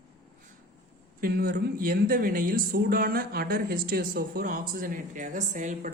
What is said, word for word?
பின்வரும் எந்த வினையில் சூடான அடர் எச் டூ எஸ் ஓ ஃபோர் ஆக்சிஜனேற்றியாக செயல்பட